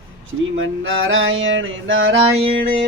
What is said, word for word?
Sriman Narayana Narayan